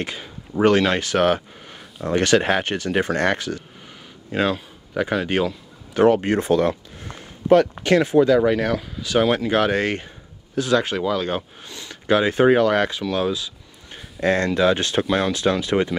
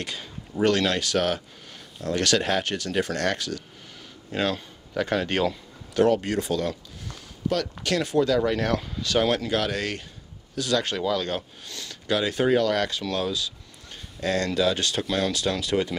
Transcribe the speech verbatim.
really nice, uh, uh, like I said, hatchets and different axes. You know, that kind of deal. They're all beautiful though. But can't afford that right now. So I went and got a, this was actually a while ago, got a thirty dollar axe from Lowe's, and uh, just took my own stones to it to make